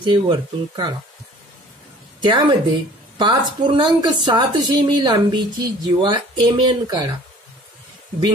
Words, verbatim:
चे वर्तुळ काढा. त्यामध्ये पाच पूर्णांक सात सेमी लांबीची जीवा एम एन काढा.